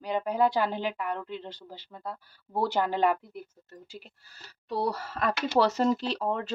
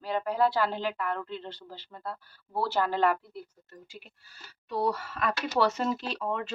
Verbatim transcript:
मेरा पहला चैनल है टैरो रीडर सुभष्मिता, वो चैनल आप भी देख सकते हो, ठीक है। तो आपके पर्सन की और जो